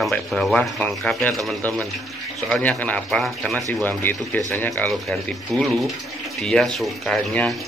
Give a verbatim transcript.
sampai bawah lengkap ya teman-teman. Soalnya kenapa? Karena si Wambi itu biasanya kalau ganti bulu dia sukanya